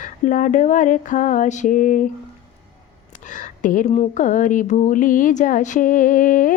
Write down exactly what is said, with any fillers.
લાડવા રે ખાશે, તેરમું કરી ભૂલી જાશે,